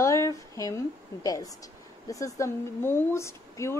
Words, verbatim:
serve him best. This is the most beautiful